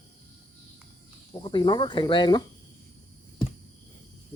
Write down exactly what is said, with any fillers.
ปกติน้องก็แข็งแรงเนาะ